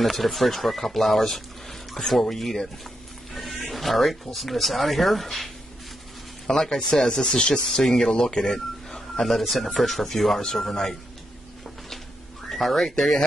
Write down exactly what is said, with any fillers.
into the fridge for a couple hours before we eat it. Alright, pull some of this out of here. And like I said, this is just so you can get a look at it and let it sit in the fridge for a few hours overnight. Alright, there you have it.